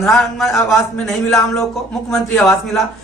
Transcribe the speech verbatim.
प्रधानमंत्री आवास में नहीं मिला हम लोग को, मुख्यमंत्री आवास मिला।